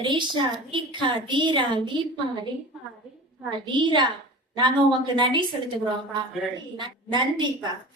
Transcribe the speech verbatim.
ரீஷா ரீகா தீரா ரீமா ரீமா ரீமா தீரா நாங்க உங்களுக்கு நன்றி செலுத்துகிறோம்ப்பா. நன்றிப்பா.